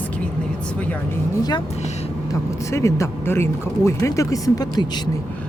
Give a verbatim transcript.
Сквідний від своя лінія. Так, оце він, да, Даринка. Ой, гляньте, який симпатичний.